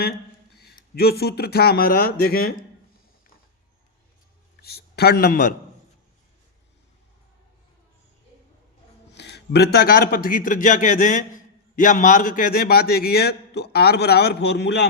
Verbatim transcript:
जो सूत्र था हमारा, देखें थर्ड नंबर, वृत्ताकार पथ की त्रिज्या कह दें या मार्ग कह दें, बात एक ही है। तो आर बराबर फॉर्मूला